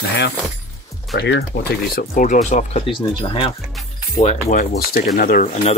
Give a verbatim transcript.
and a half right here. We'll take these floor joists off, cut these an inch and a half. We'll, we'll stick another another